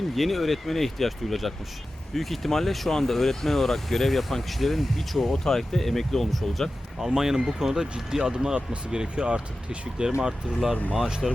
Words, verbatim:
yeni öğretmene ihtiyaç duyulacakmış. Büyük ihtimalle şu anda öğretmen olarak görev yapan kişilerin birçoğu o tarihte emekli olmuş olacak. Almanya'nın bu konuda ciddi adımlar atması gerekiyor. Artık teşviklerimi arttırırlar, maaşları